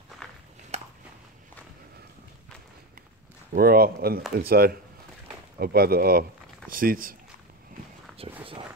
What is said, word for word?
We're all inside, up by the uh, seats. Check this out.